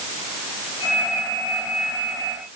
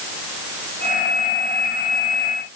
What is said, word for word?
(no speech)